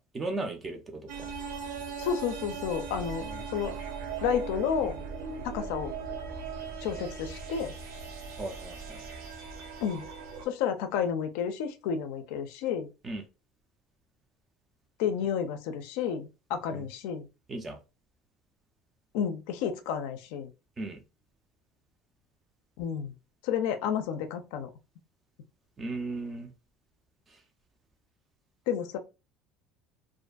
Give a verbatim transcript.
いろんなのいけるってことか。そうそうそうそう、あのそのライトの高さを調節して、うん、そしたら高いのもいけるし低いのもいけるし、うん、で匂いがするし明るいし、うん、いいじゃん。うん、で火使わないし、うんうん、それねアマゾンで買ったの。うーんでもさ、